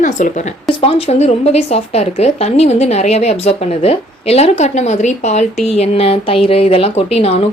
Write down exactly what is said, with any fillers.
நான் சொல்ல போகிறேன். ஸ்பாஞ்ச் வந்து ரொம்பவே சாஃப்டாக இருக்குது, தண்ணி வந்து நிறையாவே அப்சர்வ் பண்ணுது. எல்லாரும் காட்டின மாதிரி பால், டீ, எண்ணெய், தயிர் இதெல்லாம் கொட்டி நானும்